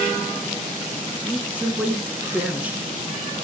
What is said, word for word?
Nicht so ruhig schwimmen.